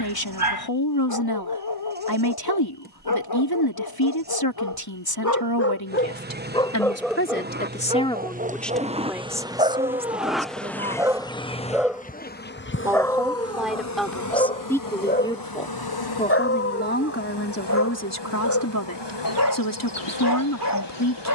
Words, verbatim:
of the whole Rosanella, I may tell you that even the defeated Serpentine sent her a wedding gift, and was present at the ceremony which took place as soon as the girls put it off. While a whole flight of others, equally beautiful, were holding long garlands of roses crossed above it, so as to form a complete